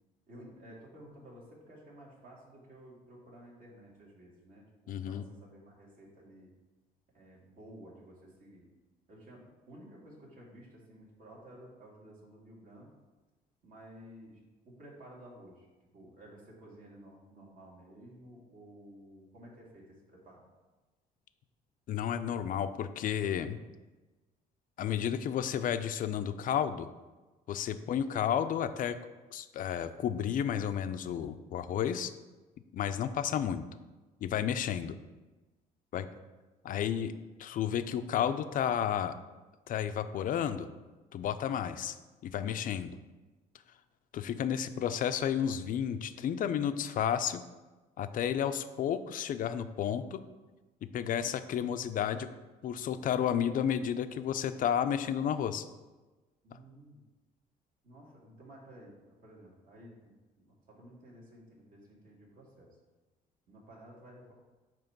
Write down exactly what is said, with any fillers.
Eu estou perguntando para você porque acho que é mais fácil do que eu procurar na internet às vezes, né? Tipo, para você Uhum. saber uma receita ali é, boa de você seguir. Eu tinha, a única coisa que eu tinha visto assim muito por alto era a utilização do biograma, mas o preparo do arroz, tipo, é você cozinha ele no- normal mesmo ou como é que é feito esse preparo? Não é normal, porque à medida que você vai adicionando caldo, você põe o caldo até é, cobrir mais ou menos o, o arroz, mas não passa muito. E vai mexendo. Vai. Aí tu vê que o caldo tá, tá evaporando, tu bota mais e vai mexendo. Tu fica nesse processo aí uns vinte, trinta minutos fácil, até ele aos poucos chegar no ponto e pegar essa cremosidade por soltar o amido à medida que você está mexendo no arroz. Hum, nossa, então, mas peraí, por exemplo, aí, só para eu entender se eu entendi, ver se eu entendi o processo. Na panela tu vai